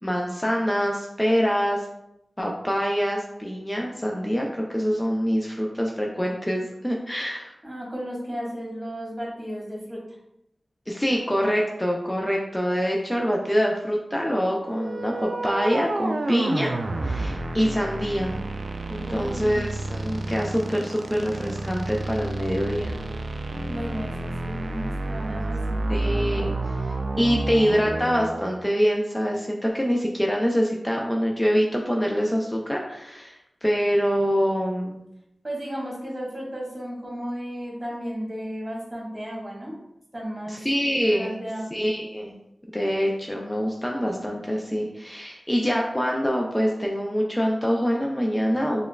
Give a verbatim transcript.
manzanas, peras, papayas, piña, sandía, creo que esos son mis frutas frecuentes. Ah, con los que haces los batidos de fruta. Sí, correcto, correcto. De hecho, el batido de fruta lo hago con una papaya, con piña y sandía. Entonces, mm, queda súper, súper refrescante para el mediodía. Bueno, eso sí, tienes toda la razón. Sí, y te hidrata bastante bien, ¿sabes? Siento que ni siquiera necesita, bueno, yo evito ponerles azúcar, pero Pues digamos que esas frutas son como de también de bastante agua, ¿no? Están más llenas sí, de agua. sí, de hecho, me gustan bastante así. Y ya cuando pues tengo mucho antojo en la mañana